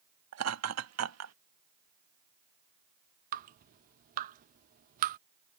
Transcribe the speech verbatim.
(no speech)